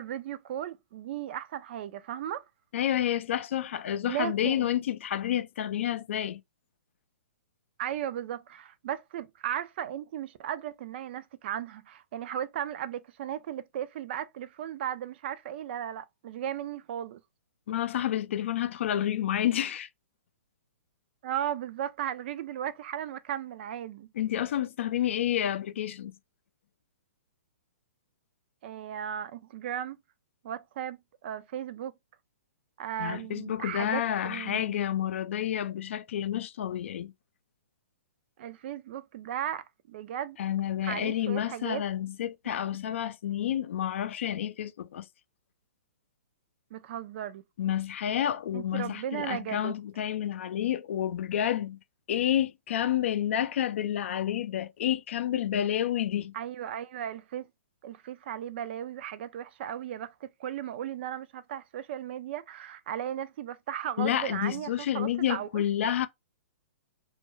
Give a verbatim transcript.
فيديو كول دي احسن حاجه، فاهمه؟ ايوه، هي سلاح ذو ح- ذو حدين، لكن وانتي بتحددي هتستخدميها ازاي. ايوه بالظبط. بس عارفه انتي مش قادره تمنعي نفسك عنها. يعني حاولت اعمل ابلكيشنات اللي بتقفل بقى التليفون بعد مش عارفه ايه، لا لا لا مش جايه مني خالص. ما انا صاحبة التليفون هدخل الغيهم عادي. اه بالظبط، هلغيك دلوقتي حالا واكمل عادي. انتي اصلا بتستخدمي ايه ابلكيشنز؟ إيه، انستجرام، واتساب، آه، فيسبوك، آم، الفيسبوك ده حاجات م- حاجة مرضية بشكل مش طبيعي. الفيسبوك ده بجد انا عليه بقالي شويه حاجات. مثلا ست او سبع سنين معرفش يعني ايه فيسبوك اصلا. بتهزري؟ مسحاه انتي ومسحت ربنا الاكونت نجدك. بتاعي من عليه، وبجد ايه كم النكد اللي عليه ده، ايه كم البلاوي دي. ايوه ايوه، الفيس الفيس عليه بلاوي وحاجات وحشه قوي. يا بختك، كل ما اقول ان انا مش هفتح السوشيال ميديا الاقي نفسي بفتحها غصب لا، دي عني عشان السوشيال خلاص ميديا اتعودت. كلها